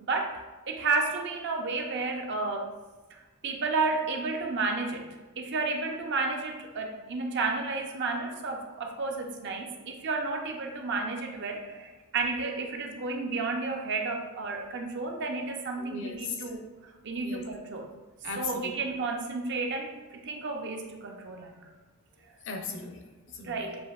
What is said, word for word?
but it has to be in a way where uh, people are able to manage it. If you are able to manage it uh, in a channelized manner, so of, of course it's nice. If you are not able to manage it well, and it, if it is going beyond your head or, or control, then it is something we need Yes. to we need to Yes. control. So we can Absolutely. concentrate and think of ways to control it. Absolutely. Absolutely. Right.